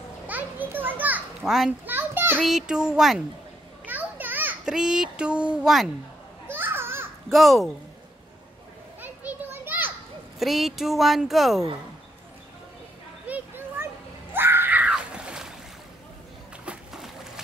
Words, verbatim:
One, three, two, one. Three, two, one. Go. Three, two, one, go.